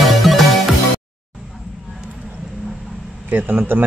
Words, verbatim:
Oke teman-teman,